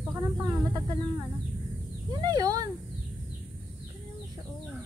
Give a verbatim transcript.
Baka nang pang matagal ng ano. Yun na yun. Ganyan mo siya, oh.